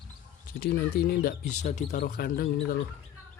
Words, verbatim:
Jadi nanti ini tidak bisa ditaruh kandang, ini taruh